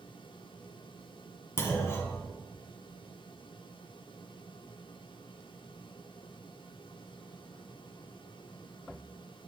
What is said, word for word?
(no speech)